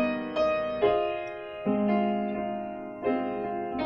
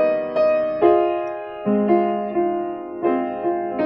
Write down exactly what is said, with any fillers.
(no speech)